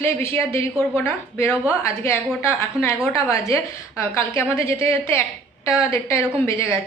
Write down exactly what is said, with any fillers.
বেশি আর দেরি করব না, বেরোবো। আজকে এগারোটা, এখন এগারোটা বাজে, কালকে আমাদের যেতে যেতে একটা দেড়টা এরকম বেজে গেছে।